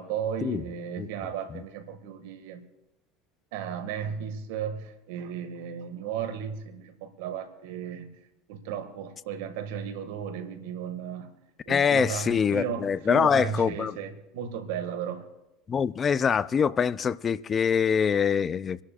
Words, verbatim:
poi Sì, e sì, fino alla sì, parte sì. invece un po' più di eh, Memphis e New Orleans, che invece un po' più la parte purtroppo con le piantagioni di cotone, quindi con eh, il Eh clima, il sì, clima, vabbè, però clima ecco, mezzese, molto bella però. molto- esatto, io penso che, che